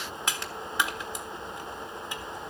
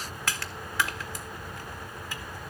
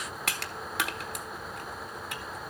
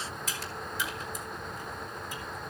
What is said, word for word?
(no speech)